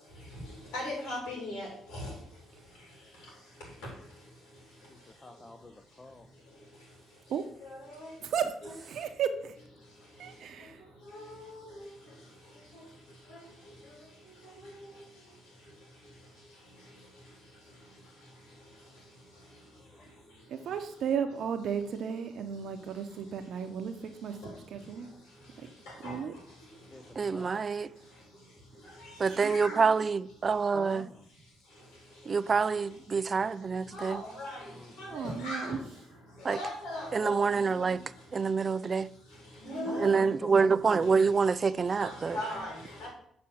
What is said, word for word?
I didn't hop in yet. Hop out of the car. Oh. If I stay up all day today and like go to sleep at night, will it fix my sleep schedule? Like, will it? It might, but then you'll probably uh you'll probably be tired the next day. Oh, man. Like in the morning or like in the middle of the day, and then we're at the point where you want to take a nap, but